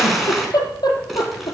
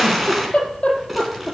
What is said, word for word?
(no speech)